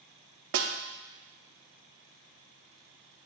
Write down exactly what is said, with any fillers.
(no speech)